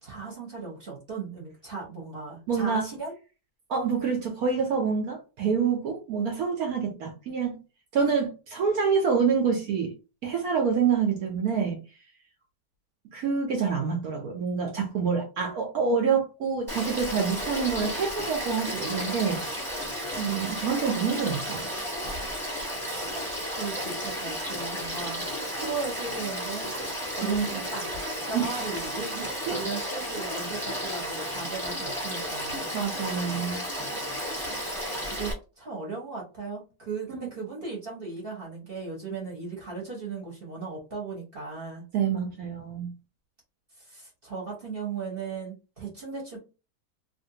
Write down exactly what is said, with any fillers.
자아 성찰이 혹시 어떤 의미? 자 뭔가 뭔가 자아 실현? 어, 뭐 그렇죠. 거기 가서 뭔가 배우고 뭔가 성장하겠다. 그냥 저는 성장해서 오는 것이 회사라고 생각하기 때문에 그게 잘 안 맞더라고요. 뭔가 자꾸 뭘 아, 어, 어렵고 자기도 잘 못하는 걸 해주려고 하고 있는데 음, 저한테는 너무 힘들었어요. 그럴 수 있을 것 같아요. 뭔가 프로에 쓰는데 어느 정도 딱 병아리 이런 스케줄을 언제까지라고 자제가 잡히니까 맞아요. 이게 참 어려운 것 같아요. 그 근데 그분들 입장도 이해가 가는 게 요즘에는 일을 가르쳐 주는 곳이 워낙 없다 보니까 네, 맞아요. 저 같은 경우에는 대충대충